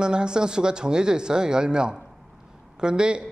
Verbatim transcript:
학생 수가 정해져 있어요. 열 명. 그런데